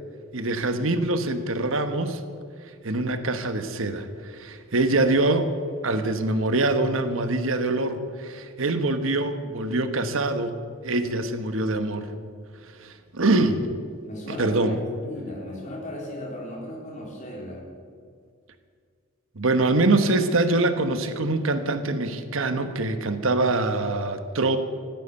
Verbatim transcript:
y de jazmín los enterramos en una caja de seda. Ella dio al desmemoriado una almohadilla de olor. Él volvió, volvió casado, ella se murió de amor. Perdón. Bueno, al menos esta yo la conocí con un cantante mexicano que cantaba trova.